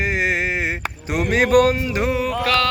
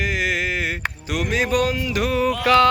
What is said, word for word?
তুমি বন্ধু